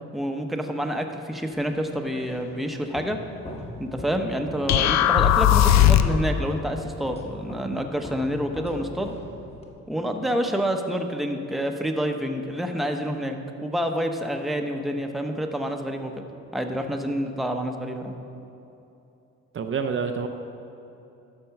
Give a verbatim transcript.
وممكن ناخد معانا اكل في شيف هناك يا اسطى بي... بيشوي الحاجه، انت فاهم يعني. انت ممكن تاخد اكلك وممكن تصطاد من هناك لو انت عايز تصطاد، نأجر سنانير وكده ونصطاد ونقضيها يا باشا بقى سنوركلينج، فري دايفنج اللي احنا عايزينه هناك، وبقى فايبس اغاني ودنيا فاهم. ممكن نطلع مع ناس غريبه وكده عادي لو احنا عايزين نطلع مع ناس غريبه. طب جامد اوي. طب